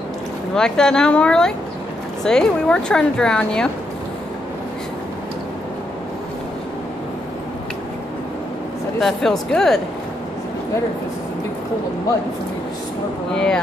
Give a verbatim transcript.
You like that now, Marley? See, we weren't trying to drown you. That feels good. It's better if this is a big pool of mud for me to slurp around. Yeah.